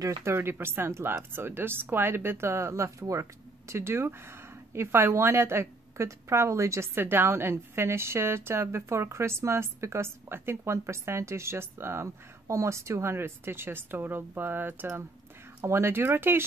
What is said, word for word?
There's thirty percent left, so there's quite a bit uh, left work to do. If I wanted, I could probably just sit down and finish it uh, before Christmas, because I think one percent is just um, almost two hundred stitches total, but um, I want to do rotation.